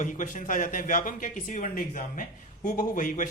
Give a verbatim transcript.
वही क्वेश्चन आ जाते हैं। व्यापम क्या किसी भी वनडे एग्जाम में हूबहू वही क्वेश्चन